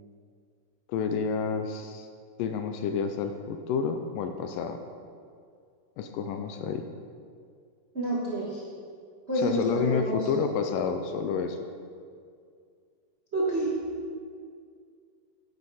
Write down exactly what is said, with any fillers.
¿Tú irías, digamos, irías al futuro o al pasado? Escojamos ahí. O sea, solo dime futuro o pasado, solo eso. Ok.